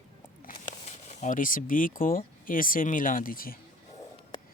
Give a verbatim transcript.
और इस बी को ए से मिला दीजिए।